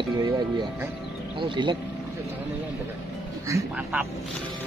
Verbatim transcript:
Juga ya, Bu ya. Atau silet. Mantap.